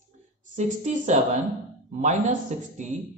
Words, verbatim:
sixty-seven minus sixty